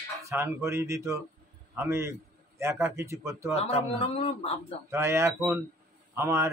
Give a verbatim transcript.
স্নান করিয়ে দিত, আমি একা কিছু করতে পারতাম না। তাই এখন আমার